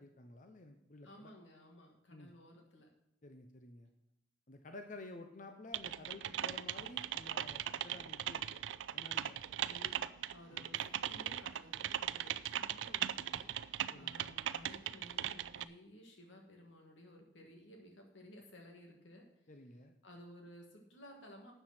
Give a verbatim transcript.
இருக்காங்களா? இல்ல எனக்கு புரியல. ஆமாங்க, ஆமா. ம். கடல் ஓரத்துல. சரிங்க, சரிங்க. அந்த கடற்கரைய ஒட்டுனாப்ல அந்த கடலுக்கு போற மாதிரி அந்த கட்டடம் அமைப்பு இருக்கு. முன்னாடி. கண்டிப்பா. ஒரு சிறிய கடல் தான். ஒரு சின்ன ஊர். அ சரிங்க. அந்த கடலுக்கு மேல ஒரு பெரிய சிவபெருமானுடைய ஒரு பெரிய மிகப்பெரிய சிலை இருக்கு. சரிங்க. அது ஒரு சுற்றுலா தலமா